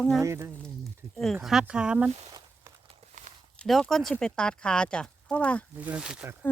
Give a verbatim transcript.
งามเออหักขามันเดี๋ยวก้อนสิไปตัดขาจ้ะเพราะว่า